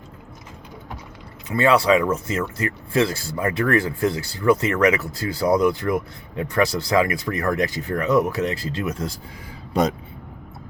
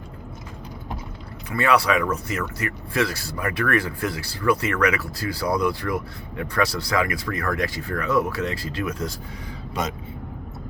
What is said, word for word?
I mean, I also had a real theor- the- physics. My degree is in physics. It's real theoretical too. So although it's real impressive sounding, it's pretty hard to actually figure out, oh, what could I actually do with this? But